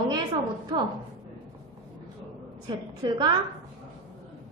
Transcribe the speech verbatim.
영에서부터 Z가